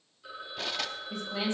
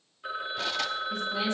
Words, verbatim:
It's nice